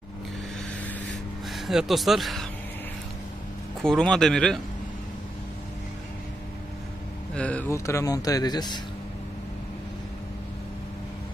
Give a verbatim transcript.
Evet dostlar, koruma demiri e, Vultara monte edeceğiz.